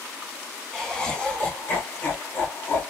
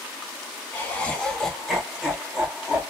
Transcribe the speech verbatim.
Ha ha ha ha ha ha.